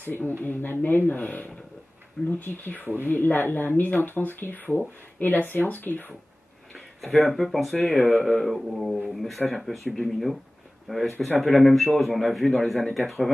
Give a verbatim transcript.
On, on amène euh, l'outil qu'il faut, la, la mise en transe qu'il faut et la séance qu'il faut. Ça fait un peu penser euh, aux messages un peu subliminaux. Euh, Est-ce que c'est un peu la même chose? On a vu dans les années quatre-vingt